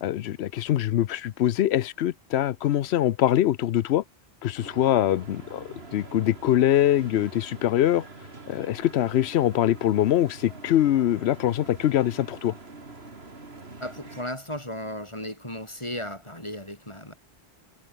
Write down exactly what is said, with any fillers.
Heu, je la question que je me suis posée, est-ce que tu as commencé à en parler autour de toi? Que ce soit, hem, des co des collègues, heu, tes supérieurs? Heu, est-ce que tu as réussi à en parler pour le moment ou c'est que là, pour l'instant, tu as que gardé ça pour toi? Bah, pour pour l'instant, j'en j'en ai commencé à parler avec ma ma